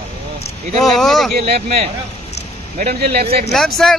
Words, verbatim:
इधर लेफ्ट में देखिए, लेफ्ट में मैडम जी, लेफ्ट साइड लेफ्ट साइड